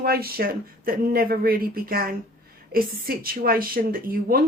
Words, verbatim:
situation that never really began. It's a situation that you want